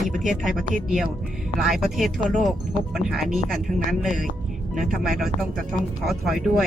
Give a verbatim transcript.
มีประเทศไทยประเทศเดียวหลายประเทศทั่วโลกพบปัญหานี้กันทั้งนั้นเลยนะทำไมเราต้องจะต้องท้อถอยด้วย